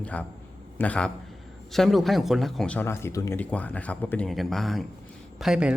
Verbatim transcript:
ครับนะครับฉันมาดูไพ่ของคนรักของชาวราศีตุลกันดีกว่านะครับว่าเป็นยังไงกันบ้างไพ่ใบ